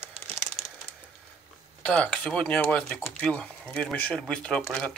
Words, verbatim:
Так, сегодня я в Асде купил вермишель быстрого приготовления.